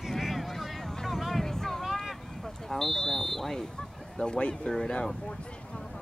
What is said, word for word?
How's that white? The white threw it out.